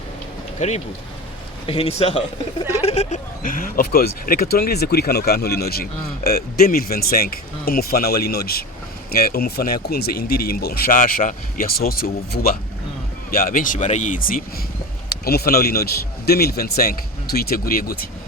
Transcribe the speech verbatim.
Karibu. Eh ni sawa. Of course. Reka turangirize kuri kano kantu Linoji. Uh, deux mille vingt-cinq mm. umufana wa Linoji. Uh, umufana yakunze indirimbo nshasha yasohotse vuba. Mm. Ya benshi barayizi. Umufana wa Linoji deux mille vingt-cinq mm. tuyiteguriye gute?